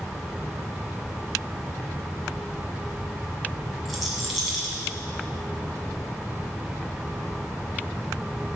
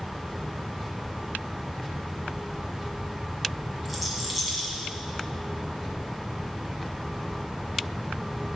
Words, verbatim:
(no speech)